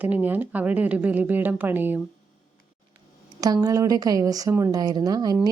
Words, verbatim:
ദൈവത്തിന് ഞാൻ അവിടെ ഒരു ബലിപീഠം പണിയും. തങ്ങളുടെ കൈവശമുണ്ടായിരുന്ന അന്യ